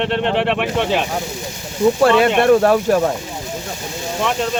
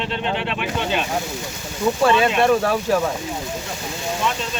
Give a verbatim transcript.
દાદા પંચોતેર ઉપર એક કરું આવશે ભાઈ.